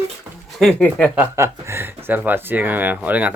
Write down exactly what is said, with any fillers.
Sir Fatsy nga, o nga